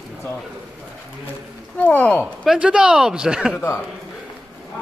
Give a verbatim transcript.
Co? O, będzie dobrze. Będzie tak.